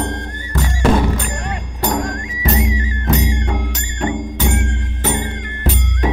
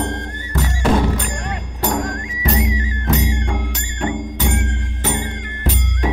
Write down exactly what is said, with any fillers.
(no speech)